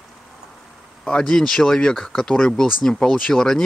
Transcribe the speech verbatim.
Один человек, который был с ним, получил ранение.